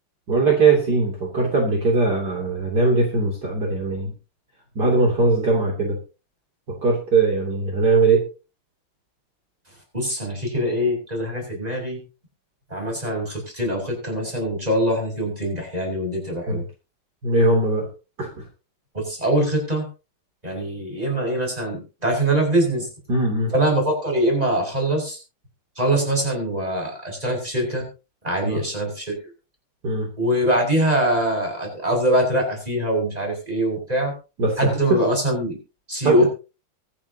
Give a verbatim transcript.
بقول لك ايه يا ياسين، فكرت قبل كده هنعمل ايه في المستقبل يعني بعد ما نخلص جامعة كده؟ فكرت يعني هنعمل ايه؟ بص انا في كده ايه كذا حاجه في دماغي. يعني مثلا خطتين او خطه مثلا وان شاء الله واحده فيهم تنجح يعني والدنيا تبقى حلوه. ايه هم بقى؟ بص اول خطه، يعني يا اما ايه مثلا انت عارف ان انا في بيزنس، امم فانا بفكر يا اما اخلص اخلص مثلا واشتغل في شركه عادي، اه. اشتغل في شركه امم وبعديها افضل بقى اترقى فيها ومش عارف ايه وبتاع بس لحد ما ابقى حاسس مثلا سي حاسس او.